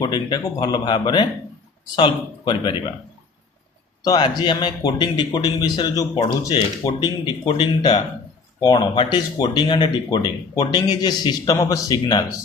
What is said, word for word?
Coding टाको भल भाव में सॉल्व करि परिबा। तो आज आम कोडिंग डिकोडिंग विषय जो पढ़ुचे कोडिंग डिकोडिंग टा कौन what is coding and decoding. Coding is a system of signals